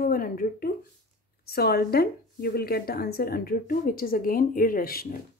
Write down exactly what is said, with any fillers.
over under root two. Solve them. You will get the answer under root two, which is again irrational.